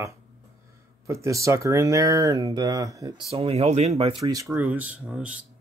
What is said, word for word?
put this sucker in there, and uh, it's only held in by three screws. Those